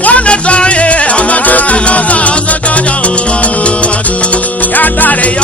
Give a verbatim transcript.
wọ́n lè sọ yẹ. ọmọ tó ti lọ sọ ṣẹjọ jà ó. yàtàrí